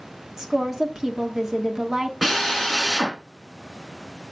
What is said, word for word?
Scores of people visited the lighthouse.